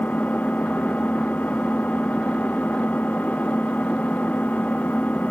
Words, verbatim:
(no speech)